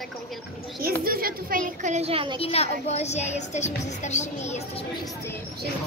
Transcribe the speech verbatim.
Taką wielką Jest dużo tu fajnych koleżanek i na obozie jesteśmy ze starszymi, jesteśmy wszyscy.